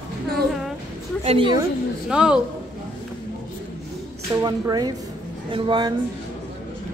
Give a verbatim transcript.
No. Uh-huh. And you? No. So one brave and one